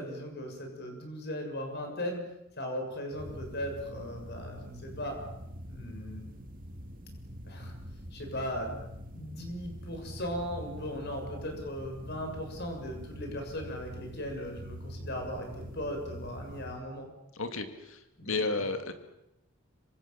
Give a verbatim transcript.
Disons que cette douzaine, voire vingtaine, ça représente peut-être, euh, bah, je ne sais pas, hmm, je sais pas, dix pour cent, ou bon, non, peut-être vingt pour cent de toutes les personnes avec lesquelles je me considère avoir été pote, voire ami à un moment. Ok. Mais euh,